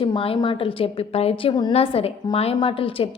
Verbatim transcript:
మాయ మాటలు చెప్పి పరిచయం ఉన్నా సరే మాయ మాటలు చెప్